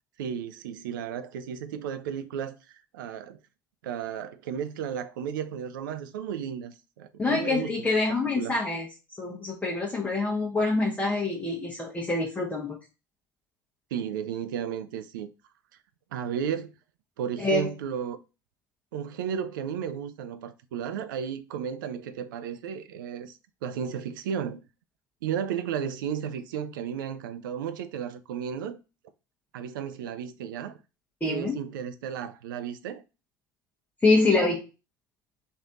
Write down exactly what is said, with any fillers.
Sí, sí, sí, la verdad que sí, ese tipo de películas ah, ah, que mezclan la comedia con el romance son muy lindas, ah, No, muy, y muy, que, muy y que lindas dejan películas. mensajes. Su- sus películas siempre dejan muy buenos mensajes y, y, y, so- y se disfrutan, pues. Sí, definitivamente sí. A ver, por Eh, ejemplo, un género que a mí me gusta en lo particular, ahí coméntame qué te parece, es la ciencia ficción. Y una película de ciencia ficción que a mí me ha encantado mucho y te la recomiendo, avísame si la viste ya, es Dime. Interestelar. ¿La viste? Sí, sí, la vi.